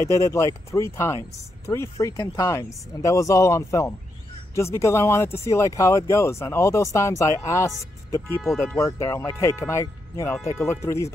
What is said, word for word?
I did it like three times, three freaking times, and that was all on film. Just because I wanted to see like how it goes. And all those times I asked the people that work there, I'm like, hey, can I, you know, take a look through these